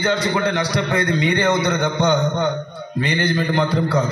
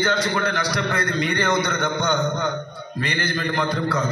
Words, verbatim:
జార్చుకుంటే నష్టపోయేది మీరే అవుతారు తప్ప మేనేజ్మెంట్ మాత్రం కాదు.